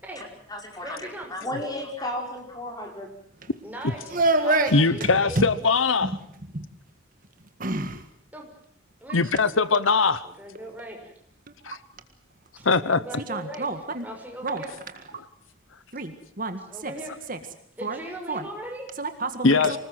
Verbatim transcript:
twenty-eight thousand four hundred. Nice. All right. You passed up Anna. You passed up Anna. Do it right. Speech on. Roll button. Roll. Three, one, six, six, four, four. Select possible. Yes.